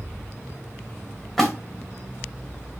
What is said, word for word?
(no speech)